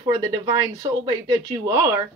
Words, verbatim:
for the divine soulmate that you are.